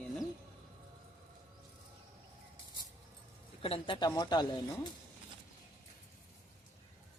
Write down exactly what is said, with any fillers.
నేను ఇక్కడంతా టమోటాలను